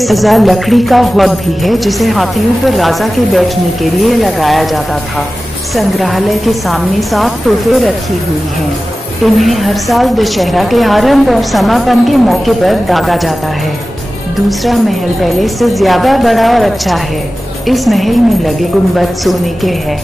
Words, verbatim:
सजा लकड़ी का हुआ भी है जिसे हाथियों पर राजा के बैठने के लिए लगाया जाता था। संग्रहालय के सामने सात तोहफे रखी हुई हैं। इन्हें हर साल दशहरा के आरंभ और समापन के मौके पर दागा जाता है। दूसरा महल पहले से ज्यादा बड़ा और अच्छा है। इस महल में लगे गुंबद सोने के हैं।